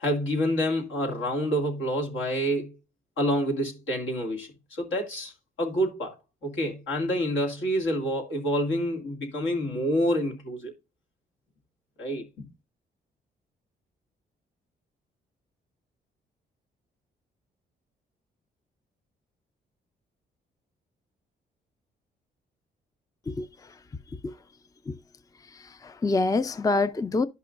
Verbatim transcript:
have given them a round of applause by along with this standing ovation. So that's a good part. Okay, and the industry is evol- evolving, becoming more inclusive, right? Yes, but those